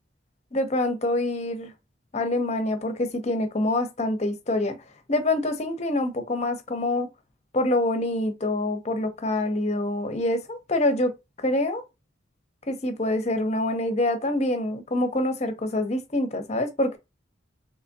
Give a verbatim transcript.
De pronto ir a Alemania porque sí tiene como bastante historia. De pronto se inclina un poco más como por lo bonito, por lo cálido y eso, pero yo creo que sí puede ser una buena idea también como conocer cosas distintas, ¿sabes? Porque